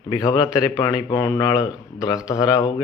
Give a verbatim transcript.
ਵੀ ਖਬਰਾਂ ਤੇਰੇ ਪਾਣੀ ਪਾਉਣ ਨਾਲ ਦਰਖਤ ਹਰਾ ਹੋ ਗਿਆ।